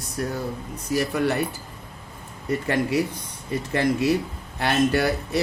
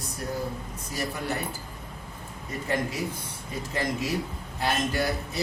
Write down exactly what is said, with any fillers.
uh, C F L light it can give it can give and uh,